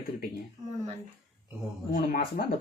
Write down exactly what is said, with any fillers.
எடுத்துக்கிட்டீங்க? மூணு மாசம் மூணு மாசமா